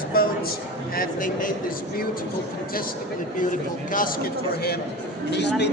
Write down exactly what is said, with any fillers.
boats, and they made this beautiful, fantastically beautiful casket for him. And he's been